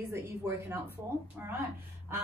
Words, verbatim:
that you're working out for, all right?